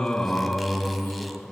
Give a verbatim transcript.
(no speech)